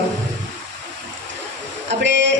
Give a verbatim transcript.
આપણે